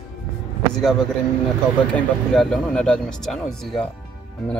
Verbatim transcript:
እዚህ ጋር በግራ የሚነካው በቀኝ በኩል ያለው ነው ነዳጅ መስጫ ነው እዚህ ጋር